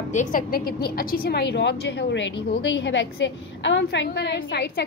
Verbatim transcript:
आप देख सकते हैं कितनी अच्छी सी हमारी रॉब जो है वो रेडी हो गई है बैक से। अब हम फ्रंट पर आए साइड